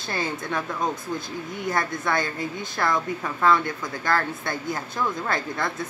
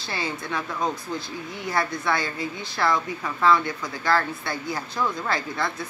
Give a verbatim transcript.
chains and of the oaks which ye have desired, and ye shall be confounded for the gardens that ye have chosen. Right, that's just